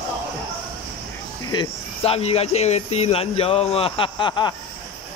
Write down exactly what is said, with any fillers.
三二架車去癲撚咗啊嘛！